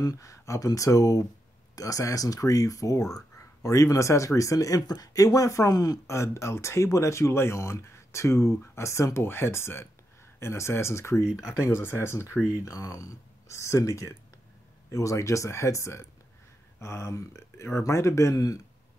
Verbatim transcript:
up until Assassin's Creed four, or even Assassin's Creed Syndicate. It went from a, a table that you lay on to a simple headset in Assassin's Creed. I think it was Assassin's Creed um, Syndicate. It was like just a headset. Um, or it might have been